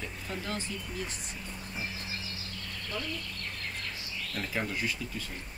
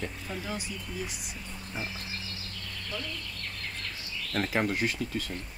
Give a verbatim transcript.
Vandaar ziet het liefst. Ja. En dat kan er juist niet tussen.